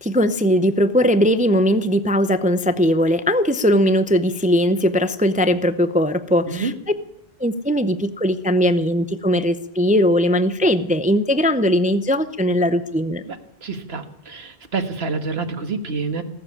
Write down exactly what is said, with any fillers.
Ti consiglio di proporre brevi momenti di pausa consapevole, anche solo un minuto di silenzio per ascoltare il proprio corpo. Mh-mh. Poi insieme di piccoli cambiamenti come il respiro o le mani fredde, integrandoli nei giochi o nella routine. Beh, ci sta. Spesso sai la giornata è così piene